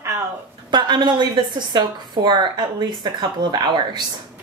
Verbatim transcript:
out. But I'm gonna leave this to soak for at least a couple of hours.